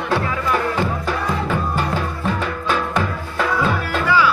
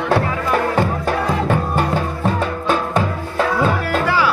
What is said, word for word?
(no speech)